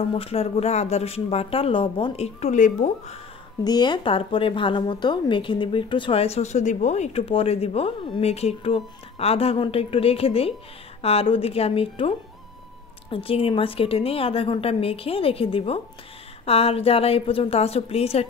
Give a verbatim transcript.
মশলার গুঁড়া, আদা রসুন বাটা, লবণ, একটু লেবু দিয়ে তারপরে ভালো মতো মেখে নিব। একটু সয়া সসও দিব, একটু পরে দিব। মেখে একটু আধা ঘন্টা একটু রেখে দিই। আর ওদিকে আমি একটু চিংড়ি মাছ কেটে নিই, আধা ঘন্টা মেখে রেখে দিব। আর যারা এই পর্যন্ত আসো প্লিজ একটা